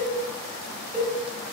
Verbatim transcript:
(no speech)